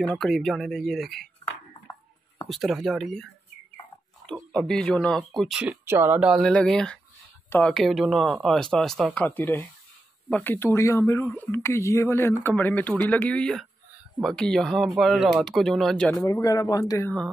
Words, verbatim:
जो ना करीब जाने दें। ये देखें उस तरफ जा रही है। तो अभी जो ना कुछ चारा डालने लगे हैं ताकि जो ना आहिस्ता आहिस्ता खाती रहे। बाकी तूड़ियाँ मेरे उनके ये वाले कमरे में तूड़ी लगी हुई है। बाकी यहाँ पर रात को जो ना जानवर वगैरह बांधते हैं। हाँ